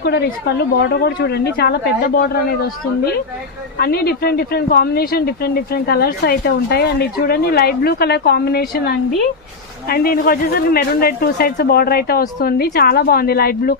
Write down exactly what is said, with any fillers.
కూడా రిచ్ పళ్ళు. బార్డర్ కూడా చూడండి చాలా పెద్ద బార్డర్ అనేది వస్తుంది. అన్ని different different combination, different different colours అయితే ఉంటాయి. అండ్ ఇది చూడండి లైట్ బ్లూ కలర్ కాంబినేషన్ అండి. అండ్ దీనికి వచ్చేసరికి maroon red two sides border అయితే వస్తుంది. చాలా బాగుంది లైట్ బ్లూ